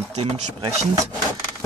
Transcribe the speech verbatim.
Dementsprechend